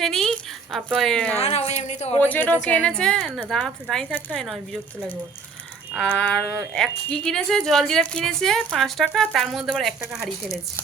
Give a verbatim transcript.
নি পর্যটক এনেছে না দাঁড়াতে দাঁড়িয়ে থাকতে হয় নয় বিরক্ত লাগবে। আর এক কী কিনেছে জলজিরা কিনেছে পাঁচ টাকা, তার মধ্যে আবার এক টাকা হারিয়ে ফেলেছে।